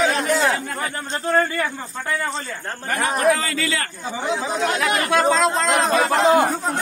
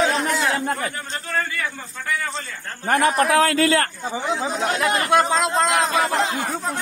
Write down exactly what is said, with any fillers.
ના ના પટાવાય નહીં લ્યા.